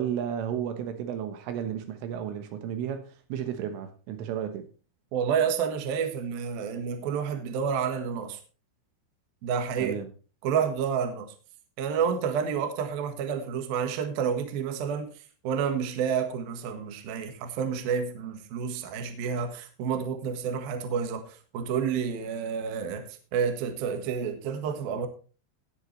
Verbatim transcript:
ولا هو كده كده لو حاجه اللي مش محتاجها او اللي مش مهتم بيها مش هتفرق معاه؟ انت شو رايك ايه؟ والله اصلا انا شايف ان ان كل واحد بيدور على اللي ناقصه. ده حقيقي. تمام. كل واحد بيدور على نفسه. يعني لو انت غني واكتر حاجه محتاجها الفلوس، معلش انت لو جيت لي مثلا وانا مش لاقي اكل مثلا، مش لاقي حرفيا، مش لاقي فلوس عايش بيها ومضغوط نفسيا وحياتي بايظه، وتقول لي آه، آه، ت- ت- ت- ترضى تبقى